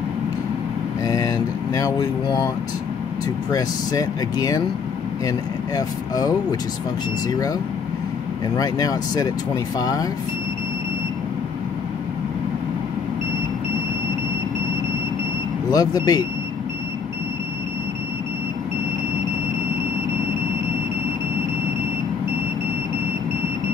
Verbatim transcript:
And now we want to press set again in F O, which is function zero. And right now it's set at twenty-five. Love the beat.